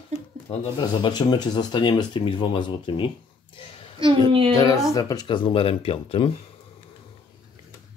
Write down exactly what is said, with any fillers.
No dobra, zobaczymy, czy zostaniemy z tymi dwoma złotymi. Nie. Teraz drapeczka z numerem piątym.